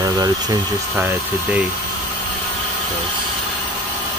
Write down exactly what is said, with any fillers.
I gotta change this tire today because